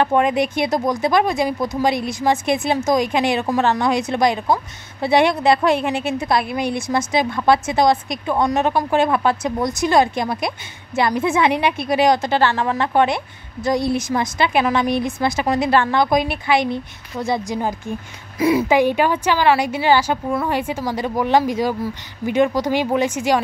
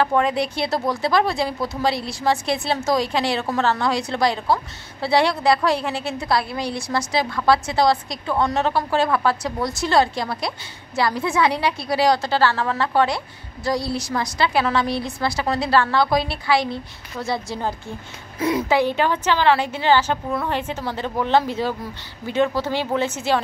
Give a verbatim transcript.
পরে দেখিয়ে তো বলতে পারবো যে আমি প্রথমবার ইলিশ মাছ খেয়েছিলাম, তো এখানে এরকম রান্না হয়েছিল বা এরকম। তো যাই হোক দেখো এখানে কিন্তু কাকিমা ইলিশ মাছটা ভাপাচ্ছে, তাও আজকে একটু অন্যরকম করে ভাপাচ্ছে, বলছিল আর কি আমাকে যে আমি তো জানি না কী করে অতটা রান্নাবান্না করে যে ইলিশ মাছটা, কেননা আমি ইলিশ মাছটা কোনো দিন রান্নাও করিনি, খাইনি, তো যার জন্য আর কি। তাই এটা হচ্ছে আমার অনেক দিনের আশা পূরণ হয়েছে, তোমাদের বললাম ভিডিও ভিডিওর প্রথমেই বলেছি যে